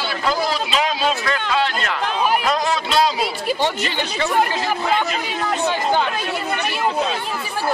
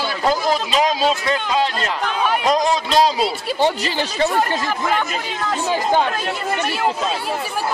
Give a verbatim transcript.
По одному питання. По одному. Отже, що ви скажіть?